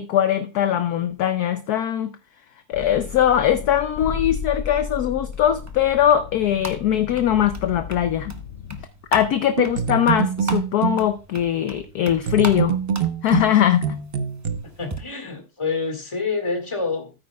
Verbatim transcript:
cuarenta la montaña. Están, eh, so, están muy cerca esos gustos, pero eh, me inclino más por la playa. ¿A ti qué te gusta más? Supongo que el frío. Pues sí, de hecho,